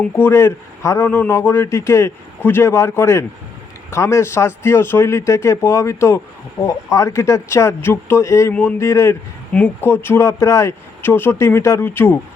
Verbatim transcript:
শঙ্কুরের হারানো নগরীটিকে খুঁজে বার করেন। খামের শাস্ত্রীয় শৈলী থেকে প্রভাবিত আর্কিটেকচার যুক্ত এই মন্দিরের মুখ্য চূড়া প্রায় চৌষট্টি মিটার উঁচু।